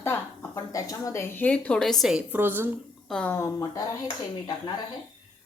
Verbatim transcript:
आता आपण त्याच्यामध्ये हे थोडेसे फ्रोझन मटर आहेत हे मी टाकणार आहे.